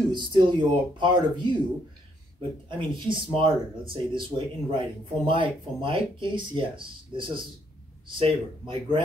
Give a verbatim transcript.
It's still your part of you, but I mean, he's smarter, let's say this way, in writing. For my, for my case, yes, this is Saber. My grand